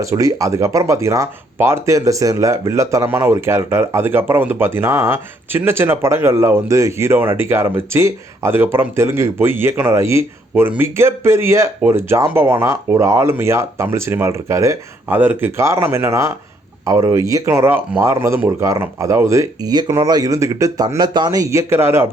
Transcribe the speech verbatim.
சொல்லி அதுக்கப்புறம் பார்த்தீங்கன்னா பார்த்தேன் ரசிகனில் வில்லத்தனமான ஒரு கேரக்டர். அதுக்கப்புறம் வந்து பார்த்தீங்கன்னா சின்ன சின்ன படங்களில் வந்து ஹீரோவை நடிக்க ஆரம்பித்து அதுக்கப்புறம் தெலுங்குக்கு போய் இயக்குனராகி ஒரு மிகப்பெரிய ஒரு ஜாம்பவானாக ஒரு ஆளுமையாக தமிழ் சினிமாவில் இருக்கார். அதற்கு காரணம் என்னென்னா அவர் இயக்குனராக மாறினதும் ஒரு காரணம். அதாவது இயக்குனராக இருந்துக்கிட்டு தன்னைத்தானே இயக்குறாரு